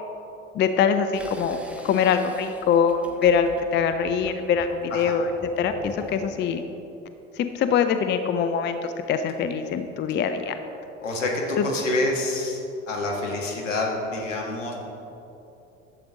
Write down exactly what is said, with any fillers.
detalles así como comer algo rico, ver algo que te haga reír, ver algún video, etcétera. Pienso que eso sí, sí se puede definir como momentos que te hacen feliz en tu día a día. O sea que tú Entonces, concibes a la felicidad, digamos